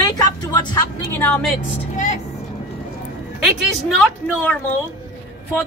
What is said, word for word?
Wake up to what's happening in our midst. Yes. It is not normal